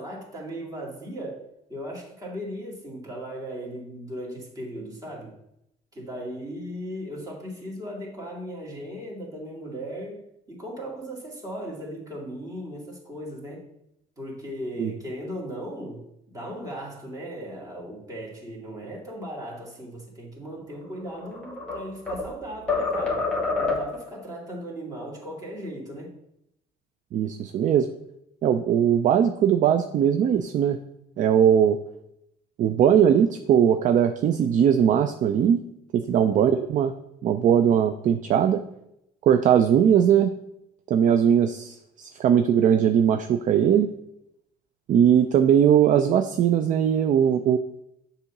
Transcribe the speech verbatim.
lá que tá meio vazia, eu acho que caberia, assim, pra largar ele durante esse período, sabe? Que daí eu só preciso adequar a minha agenda da minha mulher e comprar alguns acessórios ali, caminho, essas coisas, né? Porque, Sim. querendo ou não, dá um gasto, né? O pet não é tão barato assim, você tem que manter um cuidado pra ele ficar saudável, né, cara? Não dá pra ficar tratando o animal de qualquer jeito, né? Isso, isso mesmo. É, o, o básico do básico mesmo é isso, né? É o, o banho ali, tipo, a cada quinze dias no máximo ali, tem que dar um banho, uma, uma boa de uma penteada, cortar as unhas, né? Também as unhas, se ficar muito grande ali, machuca ele. E também o- as vacinas, né? E o, o-